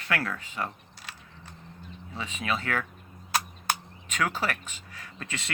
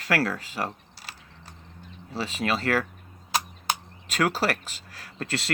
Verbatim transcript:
finger. So listen, you'll hear two clicks, but you see